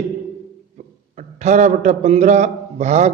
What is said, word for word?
अट्ठारह बटा पंद्रह भाग